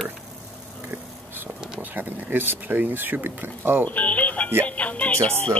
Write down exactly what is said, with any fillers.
Okay, so what happened here? It's playing, should be playing. Oh, yeah, just uh,